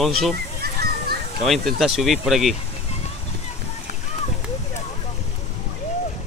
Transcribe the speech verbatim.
Alonso, que va a intentar subir por aquí.